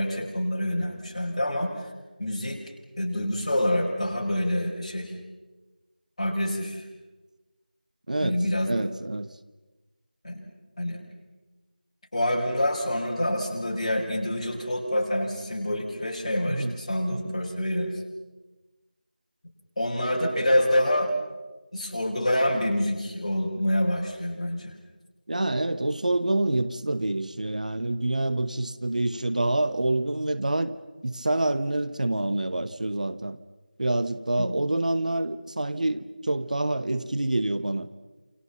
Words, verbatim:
gerçek konulara yönelmişlerdi ama müzik e, duygusu olarak daha böyle şey agresif. Yani Evet, biraz evet, evet. e, hani o albümden sonra da aslında diğer Individual Thought Patterns, Simbolik ve şey var işte Sound of Perseverance. Onlarda biraz daha sorgulayan bir müzik olmaya başlıyor bence. Ya evet, o sorgulamanın yapısı da değişiyor, yani dünyaya bakış açısı da değişiyor. Daha olgun ve daha içsel albümleri tema almaya başlıyor zaten. Birazcık daha o dönemler sanki çok daha etkili geliyor bana.